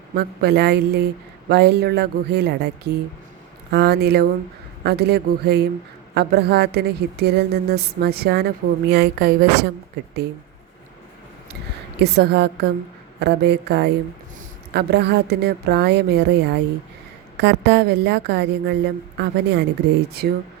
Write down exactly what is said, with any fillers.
മക്പെലായിലെ വയലിലുള്ള ഗുഹയിലടക്കി. ആ നിലവും അതിലെ ഗുഹയും അബ്രഹാത്തിന് ഹിത്യരിൽ നിന്ന് ശ്മശാന ഭൂമിയായി കൈവശം കിട്ടി. ഇസഹാക്കും റബേക്കായും അബ്രഹാത്തിന് പ്രായമേറെയായി. കർത്താവ് എല്ലാ കാര്യങ്ങളിലും അവനെ അനുഗ്രഹിച്ചു.